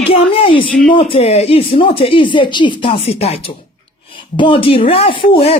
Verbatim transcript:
Gamia is not a, is not a, is a chieftaincy title. But the rightful head